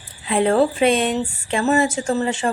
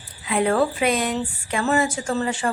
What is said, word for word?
Hello friends, কেমন আছো তোমরা সব?